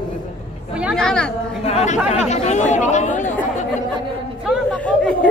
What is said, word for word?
Punya anak. Punya anak. Sama aku.